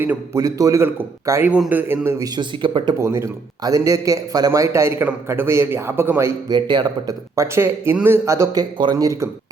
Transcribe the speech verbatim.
പുലിത്തോലുകൾക്കും കഴിവുണ്ട് എന്ന് വിശ്വസിക്കപ്പെട്ടു പോന്നിരുന്നു. അതിൻ്റെയൊക്കെ ഫലമായിട്ടായിരിക്കണം കടുവയെ വ്യാപകമായി വേട്ടയാടപ്പെട്ടത്. പക്ഷേ ഇന്ന് അതൊക്കെ കുറഞ്ഞിരിക്കുന്നു.